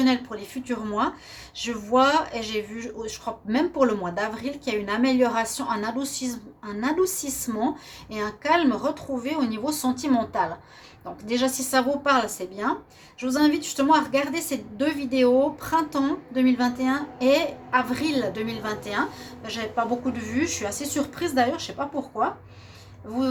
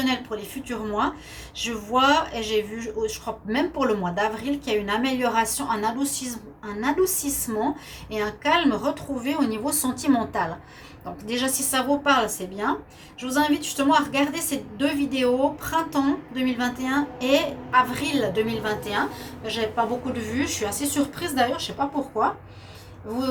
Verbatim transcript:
Pour les futurs mois, je vois et j'ai vu, je crois même pour le mois d'avril, qu'il y a une amélioration, un adoucissement, un adoucissement et un calme retrouvé au niveau sentimental. Donc déjà, si ça vous parle, c'est bien. Je vous invite justement à regarder ces deux vidéos, printemps deux mille vingt et un et avril deux mille vingt et un. J'avais pas beaucoup de vues, je suis assez surprise d'ailleurs, je sais pas pourquoi. Vous